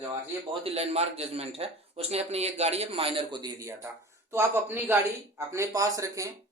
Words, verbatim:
जवाब ये बहुत ही लैंडमार्क जजमेंट है। उसने अपनी एक गाड़ी एक माइनर को दे दिया था। तो आप अपनी गाड़ी अपने पास रखें,